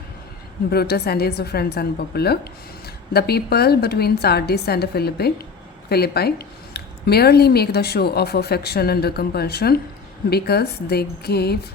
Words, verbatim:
Brutus and his friends unpopular. The people between Sardis and Philippi, Philippi merely make the show of affection under compulsion because they gave